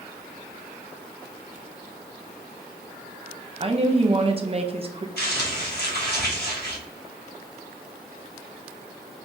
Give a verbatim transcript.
I knew he wanted to make his coup.